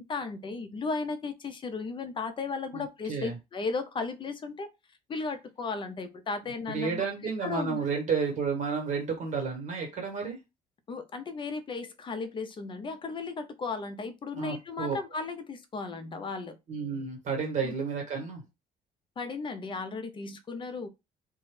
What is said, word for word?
ఎంత అంటే ఇల్లు ఆయనకే ఇచ్చేసిర్రు. ఈవెన్ తాతయ్య వాళ్ళకి గూడా ప్లేస్ ఓకే. లేదు. ఏదో ఖాళీ ప్లేస్ ఉంటే వీళ్ళు కట్టుకోవాలంట. ఇప్పుడు తాతయ్య, ఇప్పుడు నాన్నమ్మ ఏడంటే ఇంగ ఎక్కడ మనం ఉండరు. రెంట్ ఇప్పుడు మనం రెంట్‌కుండాలన్నా ఎక్కడ మరి? హ్మ్. అంటే వేరే ప్లేస్ ఖాళీ ప్లేస్ ఉందండి. అక్కడ వెళ్లి కట్టుకోవాలంట. ఇప్పుడున్న ఇల్లు అబ్బో! మాత్రం వాళ్ళకి తీసుకోవాలంట వాళ్ళు. హ్మ్. పడిందా హ్మ్. ఇల్లు మీద కన్ను? పడిందండి. ఆల్రెడీ తీసుకున్నారు.